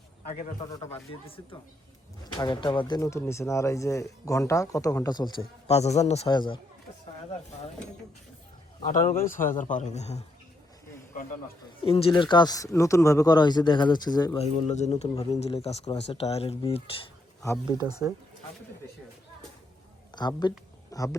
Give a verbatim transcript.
আগেরটা টোটোটা বাদ দিয়ে দিছি তো, আগেরটা বাদ দিয়ে নতুন নিছেন। আর এই যে ঘন্টা কত ঘন্টা চলছে? পাঁচ হাজার না ছয় হাজার? আঠারো কেজি ছয় হাজার পার হবে। হ্যাঁ, ইঞ্জিনের কাজ নতুনভাবে করা হয়েছে, দেখা যাচ্ছে যে ভাই বললো যে নতুনভাবে ইঞ্জিনের কাজ করা হয়েছে। টায়ারের বিট হাফ বিট আছে, হাফ বিট হাফ বিট